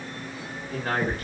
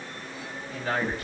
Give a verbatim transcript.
in Irish.